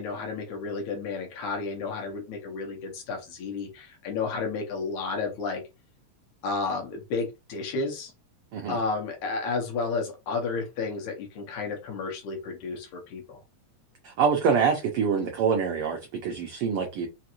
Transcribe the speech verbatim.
I know how to make a really good manicotti. I know how to re- make a really good stuffed ziti. I know how to make a lot of like um, baked dishes, mm-hmm. um, a- as well as other things that you can kind of commercially produce for people. I was going to ask if you were in the culinary arts because you seem like you